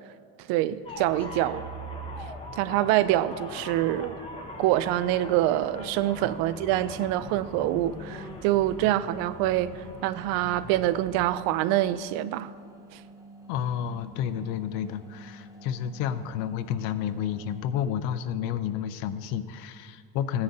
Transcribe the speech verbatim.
对，搅一搅，叫它外表就是裹上那个生粉和鸡蛋清的混合物，就这样好像会让它变得更加滑嫩一些吧。哦，对的，对的，对的，就是这样可能会更加美味一点。不过我倒是没有你那么详细，我可能